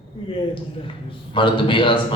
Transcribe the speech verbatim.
Maradhi Beyaz